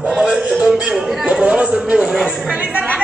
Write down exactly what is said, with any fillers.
Vamos a ver, esto en vivo. Los programas en vivo, gracias.